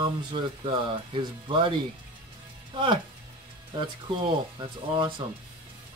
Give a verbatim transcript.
Comes with uh, his buddy. Ah, that's cool. That's awesome.